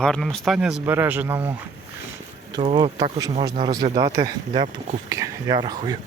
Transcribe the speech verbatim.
В гарному стані збереженому, то також можна розглядати для покупки, я рахую.